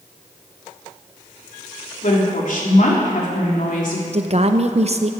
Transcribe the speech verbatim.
But of course she might have been noisy. Did God make me sleep?